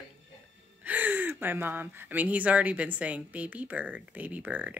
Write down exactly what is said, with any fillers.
My mom. I mean, he's already been saying baby bird, baby bird.